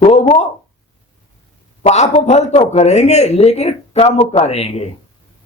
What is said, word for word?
तो वो पाप फल तो करेंगे लेकिन कम करेंगे।